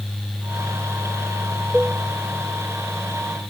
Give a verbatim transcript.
(no speech)